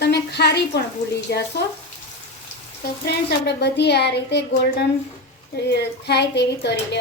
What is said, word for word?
તમે ખારી પણ ભૂલી જશો। તો ફ્રેન્ડ્સ આપણે બધી આ રીતે ગોલ્ડન થાય તેવી તરી લેવાની।